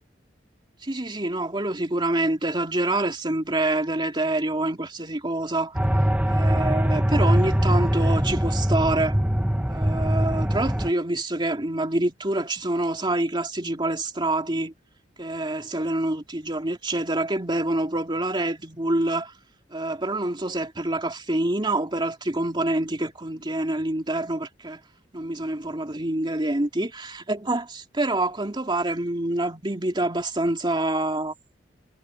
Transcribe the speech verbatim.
Sì, sì, sì, no, quello sicuramente, esagerare è sempre deleterio in qualsiasi cosa, eh, però ogni tanto ci può stare. Eh, tra l'altro io ho visto che mh, addirittura ci sono, sai, i classici palestrati che si allenano tutti i giorni, eccetera, che bevono proprio la Red Bull, eh, però non so se è per la caffeina o per altri componenti che contiene all'interno, perché non mi sono informata sugli ingredienti. Eh, però a quanto pare mh, una bibita abbastanza